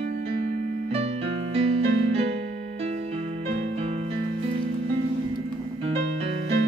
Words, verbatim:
(no speech)